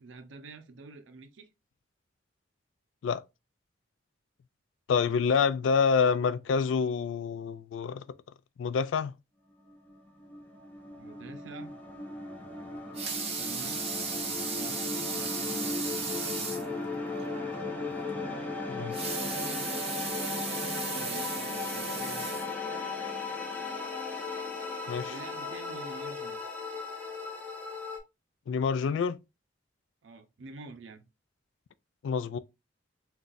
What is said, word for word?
اللاعب ده بيلعب في الدوري الأمريكي. لا. طيب اللاعب ده مركزه مدافع. مدافع. تمام. ماشي. اللاعب بتاعي هو نيمار جونيور. نيمار جونيور. اه نيمار يعني. مظبوط.